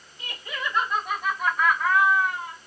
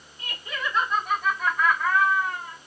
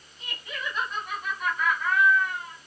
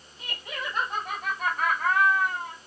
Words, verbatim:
(no speech)